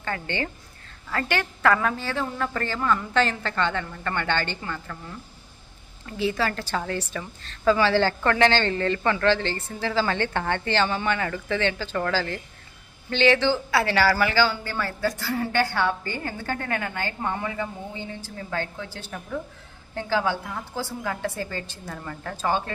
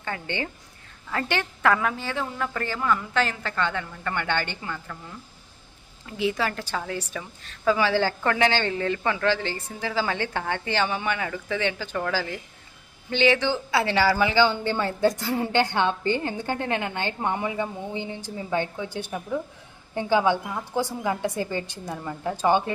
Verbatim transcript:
అండి. అంటే తన మీద ఉన్న ప్రేమ అంతా ఇంత కాదనమాట మా డాడీకి మాత్రము. గీత అంటే చాలా ఇష్టం. పాపం అది లెక్కుండానే వీళ్ళు వెళ్ళిపోండ్రు. అది లేచిన తర్వాత మళ్ళీ తాతి అమ్మమ్మ అని అడుగుతుంది ఏంటో చూడాలి. లేదు అది నార్మల్గా ఉంది మా ఇద్దరితో అంటే హ్యాపీ. ఎందుకంటే నేను నైట్ మామూలుగా మూవీ నుంచి మేము బయటకు వచ్చేసినప్పుడు ఇంకా వాళ్ళ తాత కోసం గంట సేపు ఏడ్చింది అనమాట. చాక్లెట్